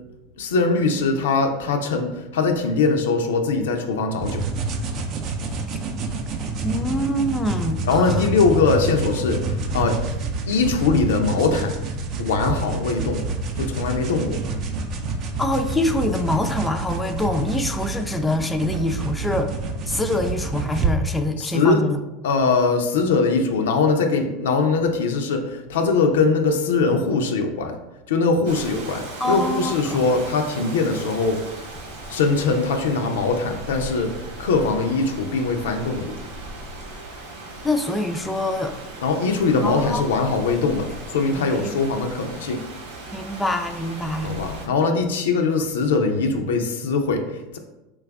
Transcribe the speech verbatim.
私人律师他他称他在停电的时候说自己在厨房找酒。嗯。然后呢，第六个线索是，呃，衣橱里的毛毯完好未动，就从来没动过。哦，衣橱里的毛毯完好未动，衣橱是指的谁的衣橱？是死者的衣橱还是谁的谁房间的？呃，死者的衣橱。然后呢，再给，然后那个提示是，他这个跟那个私人护士有关，就那个护士有关。那个护士说，他停电的时候，声称他去拿毛毯，但是客房的衣橱并未翻动过。那所以说，然后衣橱里的毛毯是完好未动的，说明他有说谎的可能性。明白，明白。好吧。然后呢，第七个就是死者的遗嘱被撕毁，